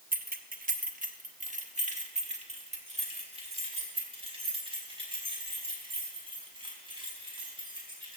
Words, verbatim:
(no speech)